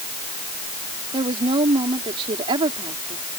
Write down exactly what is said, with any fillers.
There was no moment that she had ever practiced